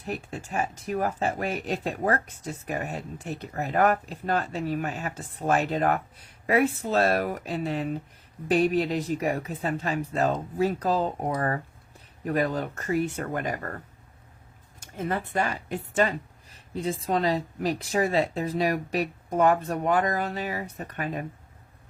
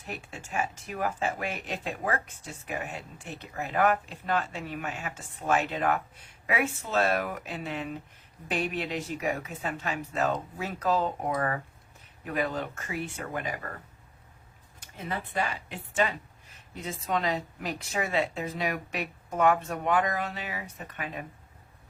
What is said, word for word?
take the tattoo off that way. If it works, just go ahead and take it right off. If not, then you might have to slide it off very slow and then baby it as you go, because sometimes they'll wrinkle or you'll get a little crease or whatever. And that's that. It's done. You just want to make sure that there's no big blobs of water on there, so kind of